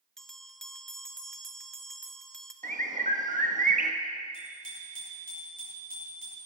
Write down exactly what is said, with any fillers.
(no speech)